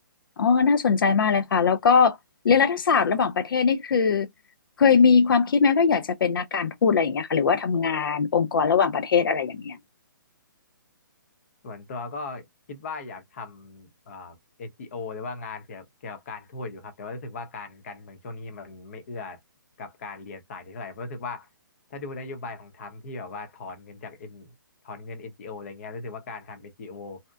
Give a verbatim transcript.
อ๋อ น่าสนใจมากเลยค่ะ แล้วก็เรียนรัฐศาสตร์ระหว่างประเทศนี่คือ เคยมีความคิดไหมว่าอยากจะเป็นนักการทูต อะไรอย่างเงี้ยค่ะ หรือว่าทำงานองค์กรระหว่างประเทศ อะไรอย่างเงี้ย? ส่วนตัวก็คิดว่าอยากทำ อ่า เอ็น จี โอ หรือว่างานเกี่ยว เกี่ยวกับการทูตอยู่ครับ แต่ว่ารู้สึกว่าการ การเมืองช่วงนี้มันไม่เอื้อกับการเรียนสายนี้เท่าไร เพราะรู้สึกว่า ถ้าดูนโยบายของ Trump ที่แบบว่าถอนเงินจาก เอ็น ถอนเงิน เอ็น จี โอ อะไรเงี้ย รู้สึกว่าการทำ เอ็น จี โอ